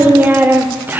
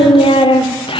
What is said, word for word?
Meron